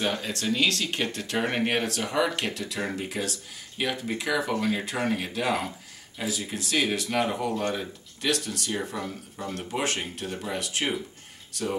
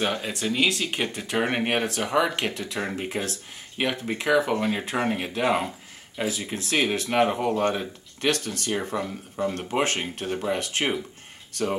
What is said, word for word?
It's an easy kit to turn, and yet it's a hard kit to turn because you have to be careful when you're turning it down. As you can see, there's not a whole lot of distance here from, from the bushing to the brass tube. So